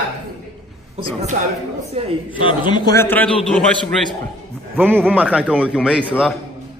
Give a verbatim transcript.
Você não sabe que você aí. Sabe, vamos correr atrás do, do Royce Grace, pô. Vamos, vamos marcar então aqui um mês, sei lá?